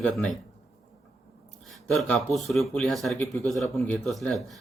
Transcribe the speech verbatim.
नाही. तर कापूस, सूर्यफूल ह्यासारखे पिकं जर आपण घेत असल्यास